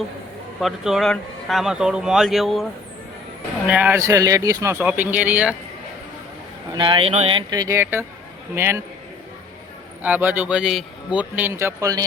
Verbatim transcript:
પરચોરણ આમાં થોડું મોલ જેવું અને આ છે લેડીઝનો શોપિંગ એરિયા અને આ એનો એન્ટ્રી ગેટ મેન. આ બાજુ બધી બૂટની ચપ્પલની